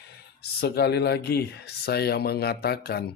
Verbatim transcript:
Sekali lagi saya mengatakan,